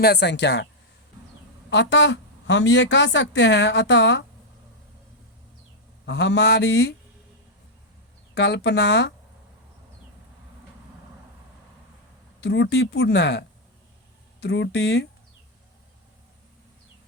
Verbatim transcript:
में संख्या है। अतः हम ये कह सकते हैं, अतः हमारी कल्पना त्रुटिपूर्ण है, त्रुटि